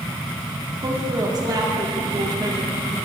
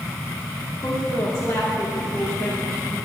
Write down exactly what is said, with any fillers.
Who will allow people to